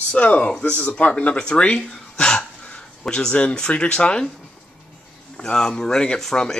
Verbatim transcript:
So, this is apartment number three, which is in Friedrichshain. Um, we're renting it from a